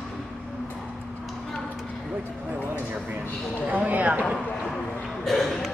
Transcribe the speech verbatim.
You like to play a lot in your band. Oh, yeah.